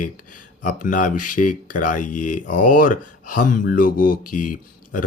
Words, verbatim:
अपना अभिषेक कराइए और हम लोगों की